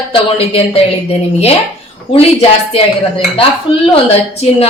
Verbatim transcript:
ತಗೊಂಡಿದ್ದೆ ಅಂತ ಹೇಳಿದ್ದೆ ನಿಮಗೆ. ಹುಳಿ ಜಾಸ್ತಿ ಆಗಿರೋದ್ರಿಂದ ಫುಲ್ ಒಂದು ಹಚ್ಚಿನ